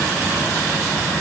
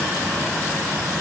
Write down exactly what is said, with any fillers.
(no speech)